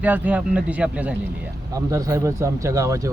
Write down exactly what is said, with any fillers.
त्याच नदीची आपल्या झालेली आहे. आमदार साहेबच आमच्या गावाच्या